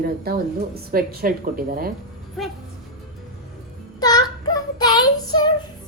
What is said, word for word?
ಅಂತ ಒಂದು sweat shirt ಕೊಟ್ಟಿದ್ದಾರೆ.